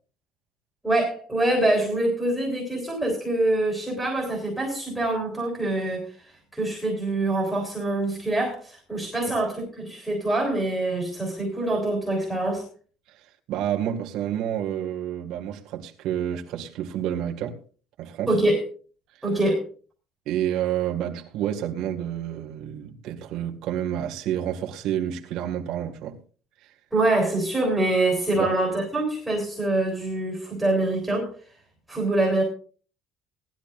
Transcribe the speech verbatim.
Ouais, ouais, bah, je voulais te poser des questions parce que, je sais pas, moi, ça fait pas super longtemps que, que je fais du renforcement musculaire. Donc, je sais pas si c'est un truc que tu fais toi, mais ça serait cool d'entendre ton expérience. Bah, moi, personnellement, heu, bah, moi, je pratique, heu, je pratique le football américain en Ok, France ok. et heu, bah, du coup, ouais, ça demande, heu, d'être, quand même assez renforcé musculairement parlant, tu vois? Ouais, c'est sûr, mais c'est Ouais. vraiment intéressant que tu fasses euh, du foot américain, football américain.